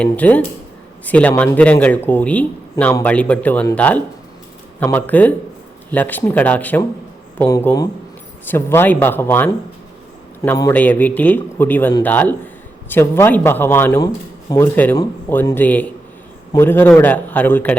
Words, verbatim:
என்று சில மந்திரங்கள் கூறி நாம் வழிபட்டு வந்தால் நமக்கு லக்ஷ்மி கடாட்சம் பொங்கும். செவ்வாய் பகவான் நம்முடைய வீட்டில் குடி வந்தால் செவ்வாய் பகவானும் முருகரும் ஒன்றே. முருகரோட அருள் கிடை